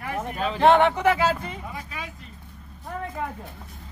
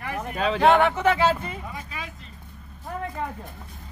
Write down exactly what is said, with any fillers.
क्या क्या कुदा काची अरे काची अरे काची